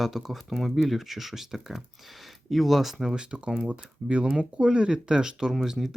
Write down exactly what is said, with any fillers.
автомобілів чи щось таке. І, власне, ось в такому от білому кольорі теж тормозні